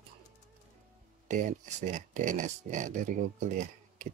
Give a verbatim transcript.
D N S ya, D N S ya dari Google ya.